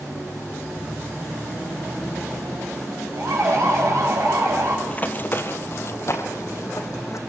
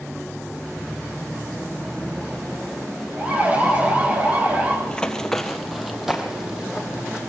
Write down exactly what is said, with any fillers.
(no speech)